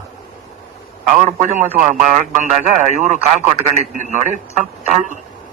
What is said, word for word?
ಅವ್ರು ಪೂಜೆ ಮಾಡ್ಕೊಂಡು ಹೊರಗ್ ಬಂದಾಗ ಇವ್ರು ಕಾಲ್ ಕೊಟ್ಕೊಂಡಿದ್ ನೋಡಿ ಸ್ವಲ್ಪ